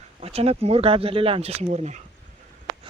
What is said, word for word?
अचानक मोर गायब झालेला आमच्या समोर ना.